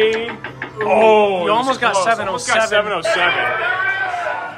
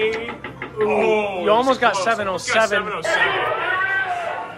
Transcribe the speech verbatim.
Oh, you almost got seven oh seven.